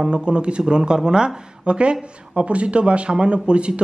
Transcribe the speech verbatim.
অন্য কোনো কিছু গ্রহণ করব না। ওকে, অপরিচিত বা সামান্য পরিচিত